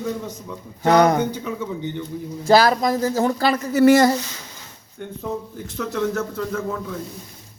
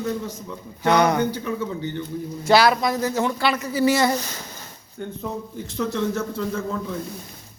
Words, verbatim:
ਦਿਨ ਬਸ ਚਾਰ ਦਿਨ ਚ ਕਣਕ ਵੰਡੀ ਜਾਊਗੀ ਹੁਣ ਚਾਰ ਪੰਜ ਦਿਨ ਹੁਣ ਕਣਕ ਕਿੰਨੀ ਆ ਇਹ ਤਿੰਨ ਸੌ ਇੱਕ ਸੌ ਚੁਰੰਜਾ ਪਚਵੰਜਾ ਕੁਇੰਟਲ ਹੈ ਜੀ